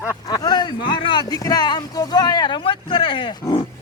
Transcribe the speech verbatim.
મારા દીકરા આમ તો જો આયા રમત કરે હે.